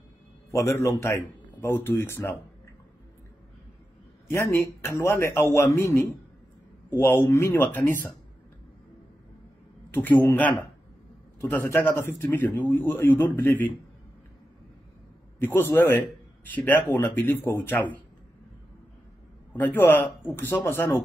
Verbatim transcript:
for a very long time, about two weeks now. Yani Khalwale auamini waumini wa kanisa tukiungana tutasachanga hata fifty million. You, you don't believe in, because wewe shida yako una believe kwa uchawi. Unajua ukisoma sana